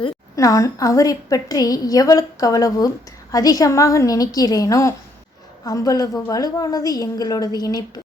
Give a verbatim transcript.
நான் அவரை பற்றி எவ்வளவுக்கவ்வளவு அதிகமாக நினைக்கிறேனோ அவ்வளவு வலுவானது எங்களோடது இணைப்பு.